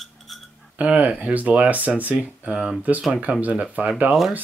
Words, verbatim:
All right, here's the last Scentsy. Um, this one comes in at five dollars.